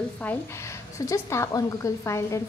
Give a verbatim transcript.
file. So just tap on Google file, then